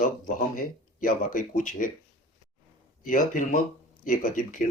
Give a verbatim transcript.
सब वहम है या वाकई कुछ है। यह फिल्म एक अजीब खेल